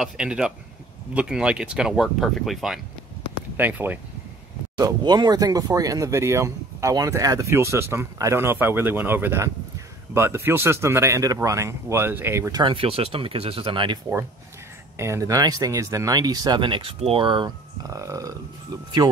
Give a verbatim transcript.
ended up looking like it's going to work perfectly fine, thankfully. So one more thing before we end the video, I wanted to add the fuel system. I don't know if I really went over that, but the fuel system that I ended up running was a return fuel system because this is a ninety-four. And the nice thing is the ninety-seven Explorer uh, fuel